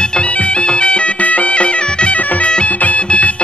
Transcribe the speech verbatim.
(no speech)